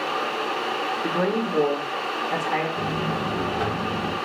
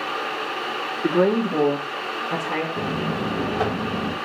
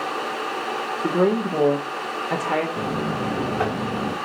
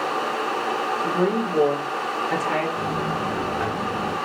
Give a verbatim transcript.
The green door. That's right.